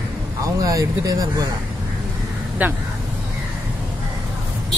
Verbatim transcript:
அவங்க எடுத்துட்டே தான் இருப்பாங்க.